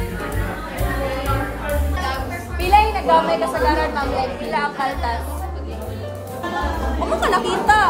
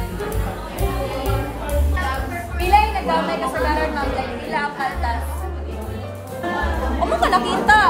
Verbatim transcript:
Pila yung nagdamay kasalaran ng like, pila ang kaltas. Ano ka nakita?